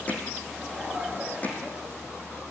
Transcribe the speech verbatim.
(no speech)